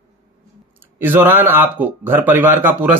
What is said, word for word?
इस दौरान आपको घर परिवार का पूरा